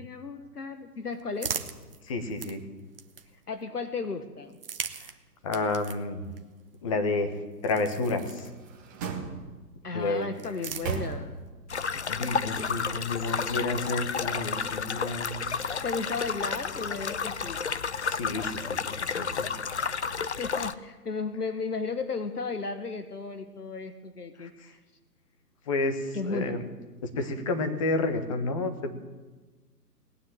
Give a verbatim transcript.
a buscar. ¿Sí sabes cuál es? Sí, sí, sí. ¿A ti cuál te gusta? Um, la de Travesuras. Ah, Luego. Está bien buena. ¿Te gusta bailar? Sí, sí, sí. Me, me, me imagino que te gusta bailar reggaetón y todo esto. Que, que... Pues, eh, específicamente reggaetón, ¿no?